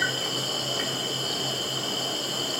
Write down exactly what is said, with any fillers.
(no speech)